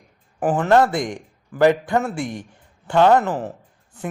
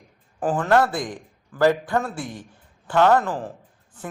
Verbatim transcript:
ਉਹਨਾਂ ਦੇ ਬੈਠਣ ਦੀ ਥਾਂ ਨੂੰ